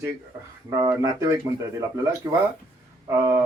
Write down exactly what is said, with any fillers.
नातेवाईक म्हणता येतील आपल्याला, किंवा